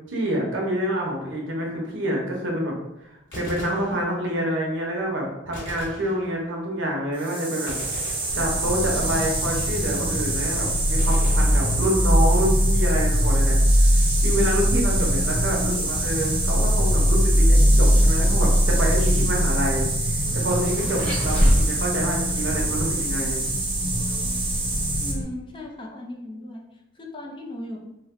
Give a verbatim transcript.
จี้อ่ะก็มีเรื่องราวของตัวเองใช่ไหมคือพี่อ่ะก็เคยเป็นแบบเคยเป็นนักประพานนักเรียนอะไรเงี้ยแล้วก็แบบทำงานที่โรงเรียนทำทุกอย่างเลยไม่ว่าจะเป็นแบบจัดโต๊ะจัดอะไรคอยช่วยเหลือคนอื่นนะแบบมีความสัมพันธ์กับรุ่นน้องรุ่นพี่อะไรหมดเลยเนี่ยคือเวลารุ่นพี่ตอนจบเนี่ยแล้วก็รู้สึกว่าเออเขาก็คงแบบรุ่นพี่ๆจบใช่ไหมแล้วก็แบบจะไปได้ดีที่มหาลัยแต่พอตอนนี้ก็จบเราจะเข้าใจว่าจริงๆแล้วเนี่ยมันรู้สึกยังไง